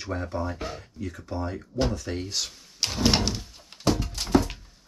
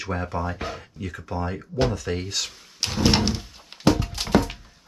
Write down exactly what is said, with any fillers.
whereby you could buy one of these